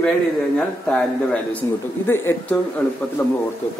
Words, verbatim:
Divide ചെയ്ത് കഴിഞ്ഞാൽ ടാനിന്റെ വാല്യൂസും കിട്ടും. ഇത് ഏറ്റവും എളുപ്പത്തിൽ നമ്മൾ ഓർത്ത് വെക്കുക.